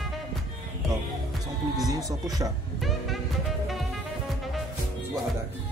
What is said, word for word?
Ó, só um pluguezinho, só puxar. Vamos guardar aqui.